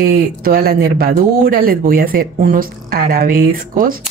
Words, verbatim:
eh, toda la nervadura, les voy a hacer unos arabescos.